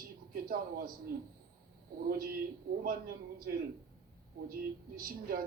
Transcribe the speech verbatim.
굳게 짜놓았으니 오로지 오만 년 운세를 오직 신자